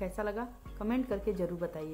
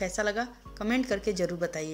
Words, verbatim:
कैसा लगा कमेंट करके ज़रूर बताइए।